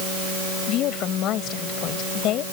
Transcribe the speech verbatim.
Viewed from my standpoint, they